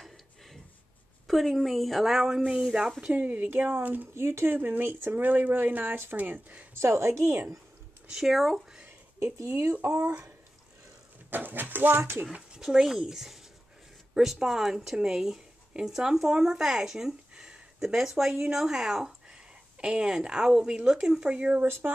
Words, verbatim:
putting me, allowing me the opportunity to get on YouTube and meet some really, really nice friends. So again, Cheryl, if you are watching, please respond to me in some form or fashion, the best way you know how, and I will be looking for your response.